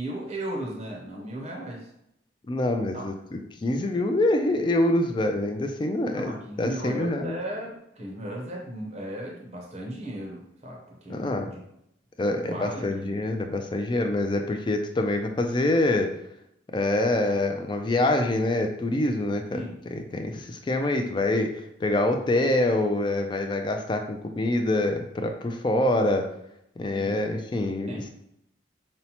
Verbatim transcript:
Mil euros, né? Não mil reais. Não, mas quinze mil é euros, velho. Ainda assim, não Não, é. mas quinze Dá mil cem mil euros reais. é. quinze mil euros é, é bastante dinheiro, sabe? Porque, Ah, tipo, é, é claro, bastante né? dinheiro, é bastante dinheiro, mas é porque tu também vai fazer é, uma viagem, né? Turismo, né, cara? Sim. Tem, tem esse esquema aí. Tu vai pegar hotel, é, vai, vai gastar com comida pra, por fora, Sim. é, enfim. Sim.